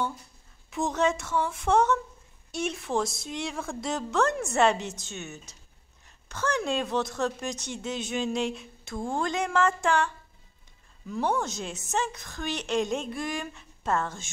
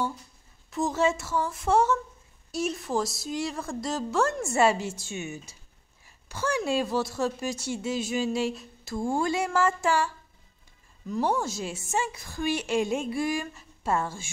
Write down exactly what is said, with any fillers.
Pour être en forme, il faut suivre de bonnes habitudes. Prenez votre petit déjeuner tous les matins. Mangez cinq fruits et légumes par jour.